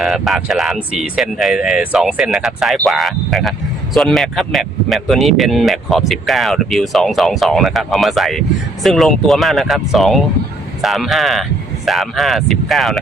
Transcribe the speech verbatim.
ปากฉลามสี่เส้นไอ้สองเส้นนะครับซ้ายขวานะครับส่วนแม็กครับแม็กแม็กตัวนี้เป็นแม็กขอบสิบเก้า ดับเบิลยู สองสองสองนะครับเอามาใส่ซึ่งลงตัวมากนะครับสอง สามห้า สามห้า สิบเก้านะ